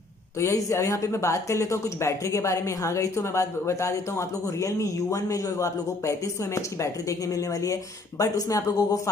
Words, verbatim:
तो यही यहाँ पे मैं बात कर लेता हूँ कुछ बैटरी के बारे में। हाँ गाइस, तो मैं बात बता देता हूँ आप लोगों को, रियलमी यू वन में जो है वो आप लोगों को पैंतीस सौ एम एच की बैटरी देखने मिलने वाली है, बट उसमें आप लोगों को